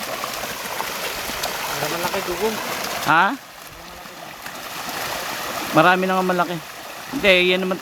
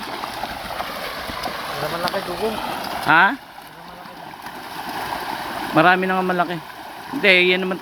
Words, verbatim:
Para malaki dugong. Ha? Marami na nga malaki. Hindi, yan naman